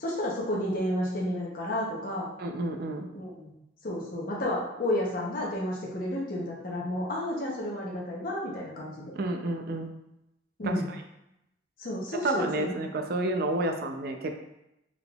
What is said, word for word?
そしたらそこに電話してみないからとか、うんうんうん。うん、そうそう、または大家さんが電話してくれるっていうんだったら、もう、ああ、じゃあそれはありがたいわ、みたいな感じで。うんうんうん。うん。確かに。そう、そうしたらさ、多分ね、なんかそういうの大家さんね、結